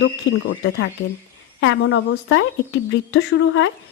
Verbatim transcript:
প্রদক্ষিণ করতে থাকেন। এমন অবস্থায় একটি বৃত্ত শুরু হয়